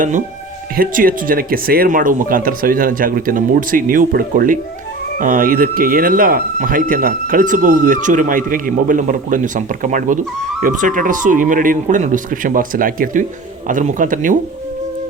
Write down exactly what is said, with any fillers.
ಅದನ್ನು ಹೆಚ್ಚು ಹೆಚ್ಚು ಜನಕ್ಕೆ ಶೇರ್ ಮಾಡುವ ಮುಖಾಂತರ ಸಂವಿಧಾನ ಜಾಗೃತಿಯನ್ನು ಮೂಡಿಸಿ ನೀವು ಪಡ್ಕೊಳ್ಳಿ. ಇದಕ್ಕೆ ಏನೆಲ್ಲ ಮಾಹಿತಿಯನ್ನು ಕಳಿಸಬಹುದು, ಹೆಚ್ಚುವರಿ ಮಾಹಿತಿಗಾಗಿ ಮೊಬೈಲ್ ನಂಬರ್ ಕೂಡ ನೀವು ಸಂಪರ್ಕ ಮಾಡ್ಬೋದು. ವೆಬ್ಸೈಟ್ ಅಡ್ರೆಸ್ಸು ಇಮೇಲ್ ಐ ಡಿಯನ್ನು ಕೂಡ ನಾವು ಡಿಸ್ಕ್ರಿಪ್ಷನ್ ಬಾಕ್ಸಲ್ಲಿ ಹಾಕಿರ್ತೀವಿ. ಅದರ ಮುಖಾಂತರ ನೀವು